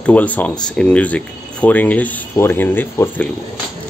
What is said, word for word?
twelve songs in music, four English, four Hindi, four Telugu.